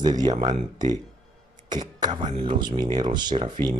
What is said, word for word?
de diamante que cavan los mineros serafines.